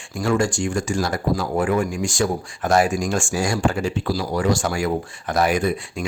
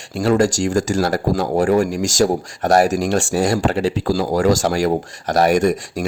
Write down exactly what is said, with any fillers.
നിങ്ങളുടെ ജീവിതത്തിൽ നടക്കുന്ന ഓരോ നിമിഷവും, അതായത് നിങ്ങൾ സ്നേഹം പ്രകടിപ്പിക്കുന്ന ഓരോ സമയവും, അതായത് നിങ്ങൾ